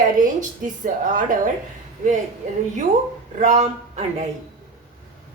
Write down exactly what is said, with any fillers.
arrange this order, you, Ram and I.